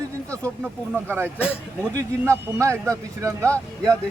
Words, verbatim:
मोदीजींचं स्वप्न पूर्ण करायचंय. मोदीजींना पुन्हा एकदा तिसऱ्यांदा या